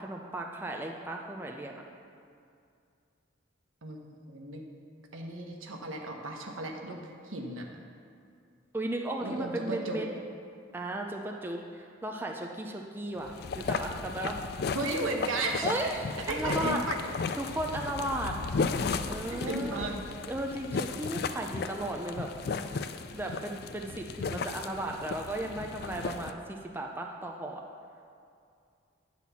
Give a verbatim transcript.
ขนมปังขายอะไรปังสมัยเรียนอ่ะเออนึกไอ้นี่ช็อกโกแลตออกปะช็อกโกแลตรูปหินอ่ะอุ้ยนึกออกที่มันเป็นเม็ดๆอ่าจุ๊บปะจุ๊บเราขายช็อกกี้ช็อกกี้ว่ะรู้จักปะจำได้ปะเฮ้ยเหมือนกันเฮ้ยอันละบาททุกคนอันละบาทเออจริงๆที่ขายดีตลอดเลยแบบแบบเป็นเป็นสิบถึงมันจะอันละบาทแต่เราก็ยังได้กำไรประมาณสี่สิบบาทปั๊บต่อห่อ